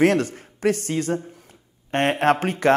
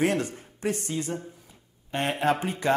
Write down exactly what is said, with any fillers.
vendas, precisa é, aplicar